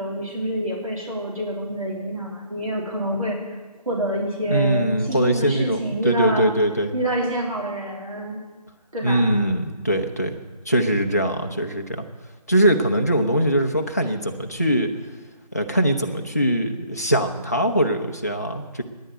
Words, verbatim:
你是不是也会受这个东西的影响呢？你也有可能会获得一些嗯，或者一幸福的些那种事情，遇对对对到对对。遇到一些好的人，对吧？嗯，对对，确实是这样啊，确实是这样。就是可能这种东西就是说看你怎么去呃，看你怎么去想它，或者有些啊，这